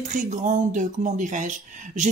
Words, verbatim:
très grande, comment dirais-je, j'ai